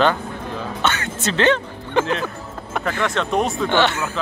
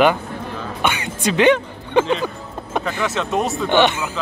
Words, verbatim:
Да? Да. А тебе? Мне. Как раз я толстый тоже, братан.